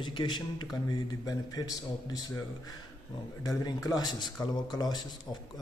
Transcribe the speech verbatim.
education to convey the benefits of this uh, delivering classes, classes of